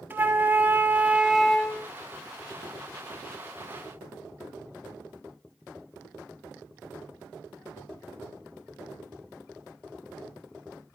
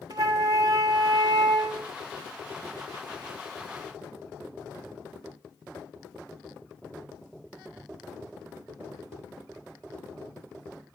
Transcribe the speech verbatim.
(no speech)